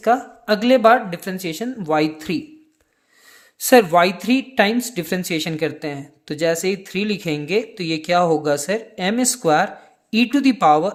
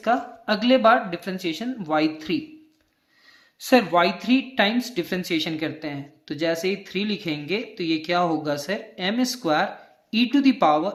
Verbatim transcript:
का अगले बार differentiation Y three. Sir Y three times differentiation करते हैं तो जैसे ही थ्री लिखेंगे तो ये क्या होगा sir, M square E to the power